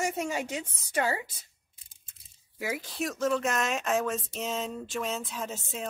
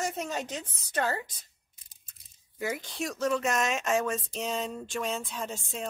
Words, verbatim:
Another thing I did start, very cute little guy. I was in, Joann's had a sale